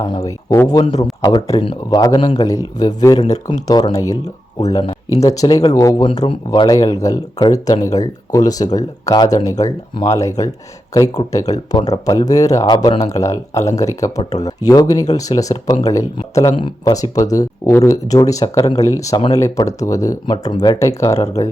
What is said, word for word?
ஆனவை. ஒவ்வொன்றும் அவற்றின் வாகனங்களில் வெவ்வேறு நிற்கும் தோரணையில் உள்ளன. இந்த சிலைகள் ஒவ்வொன்றும் வளையல்கள், கழுத்தணிகள், கொலுசுகள், காதணிகள், மாலைகள், கைக்குட்டைகள் போன்ற பல்வேறு ஆபரணங்களால் அலங்கரிக்கப்பட்டுள்ளன. யோகினிகள் சில சிற்பங்களில் மத்தளம் வாசிப்பது, ஒரு ஜோடி சக்கரங்களில் சமநிலைப்படுத்துவது மற்றும் வேட்டைக்காரர்கள்